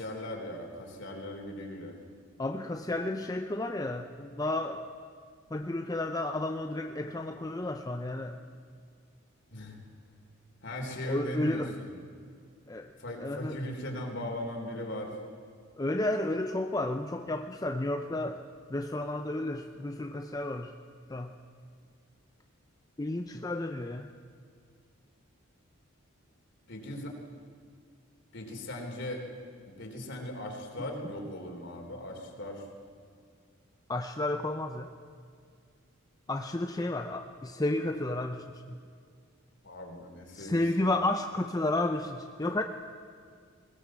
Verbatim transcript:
Kasiyerler ya, kasiyerlerin güle güle. Abi kasiyerleri şey yapıyorlar ya, daha fakir ülkelerden adamları direkt ekranla koyuyorlar şu an yani. Her şeyi ödeniyorsun. Fa evet. Fakir ülkeden bağlanan biri var. Öyle yani, öyle çok var. Onu çok yapmışlar. New York'ta restoranlarda öyle bir sürü kasiyer var şu an. İlginç işler dönüyor ya. Peki, peki sence peki sence aşçılar yok olur mu abi? Aşçılar Aşçılar yok olmaz ya. Aşçılık şey var. Sevgi katıyorlar abi için işte. Abi ne sevgi? Sevgi ve aşk katıyorlar abi için. Yok hayır.